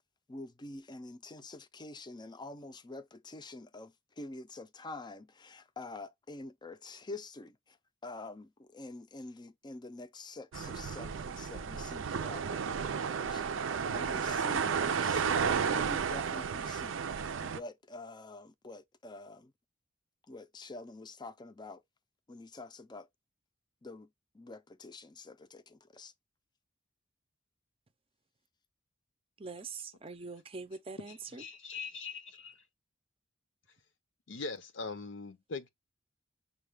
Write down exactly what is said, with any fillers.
will be an intensification and almost repetition of periods of time uh, in Earth's history um, in in the in the next sets of segments that we see throughout the universe. What uh, what um, what Sheldon was talking about when he talks about the repetitions that are taking place. Les, are you okay with that answer? Yes. Um. Thank